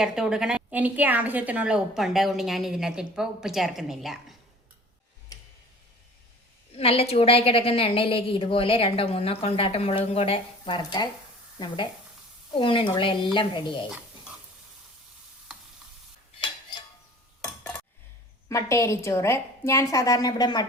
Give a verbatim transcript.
ചേർത്ത് കൊടുക്കണം. എനിക്ക് ആവശ്യത്തിനുള്ള ഉപ്പുണ്ട്, അതുകൊണ്ട് ഞാൻ ഇതിനകത്ത് ഇപ്പോൾ ഉപ്പ് ചേർക്കുന്നില്ല. നല്ല ചൂടായി കിടക്കുന്ന എണ്ണയിലേക്ക് ഇതുപോലെ രണ്ടോ മൂന്നോ കൊണ്ടാട്ടം മുളകും കൂടെ വറുത്താൽ നമ്മുടെ ഊണിനുള്ള എല്ലാം റെഡിയായി. മട്ടയരിച്ചോറ്, ഞാൻ സാധാരണ ഇവിടെ